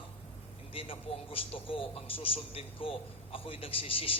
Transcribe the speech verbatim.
Hindi na po ang gusto ko, ang susundin ko. Ako'y nagsisisi